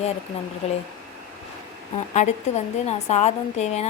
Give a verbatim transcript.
இருக்குது நண்பர்களே. அடுத்து வந்து நான் சாதம் தேவையான